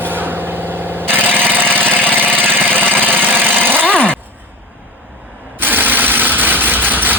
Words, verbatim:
(no speech)